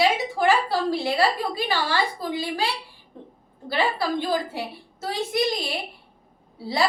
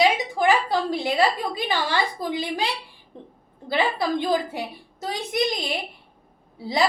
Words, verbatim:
तो थोड़ा कम मिलेगा क्योंकि नवांश कुंडली में ग्रह कमजोर थे, तो इसीलिए